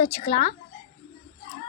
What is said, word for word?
வச்சுக்கலாம்.